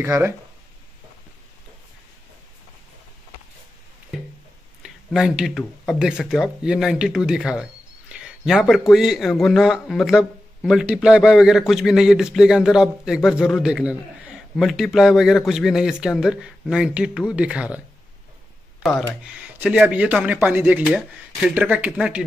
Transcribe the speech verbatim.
दिखा रहा है नाइन्टी टू। अब देख सकते हो आप ये नाइन्टी टू दिखा रहा है। यहाँ पर कोई गुना मतलब मल्टीप्लाई बाय वगैरह कुछ भी नहीं है डिस्प्ले के अंदर, आप एक बार ज़रूर देख लेना। मल्टीप्लाई वगैरह कुछ भी नहीं इसके अंदर, नाइन्टी टू दिखा रहा है आ रहा है। चलिए अब ये तो हमने पानी देख लिया। फिल्टर का कितना टी